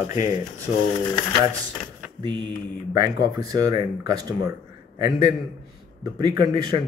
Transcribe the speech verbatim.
Okay, so that's the bank officer and customer, and then the precondition